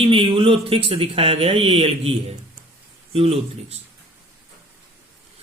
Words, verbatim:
में यूलोथ्रिक्स दिखाया गया, ये एल्गी है यूलोथ्रिक्स।